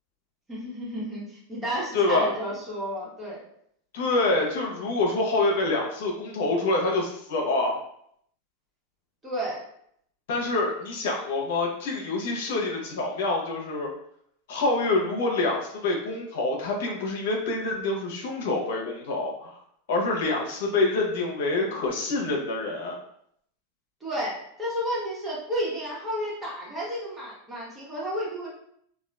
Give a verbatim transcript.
你当然是对吧？蔡林克说，对，对，就是如果说后卫被两次公投出来，他就死了。对，但是你想过吗？这个游戏设计的巧妙就是，皓月如果两次被公投，他并不是因为被认定是凶手被公投，而是两次被认定为可信任的人。对，但是问题是不一定啊。皓月打开这个马马蹄盒，他未必会。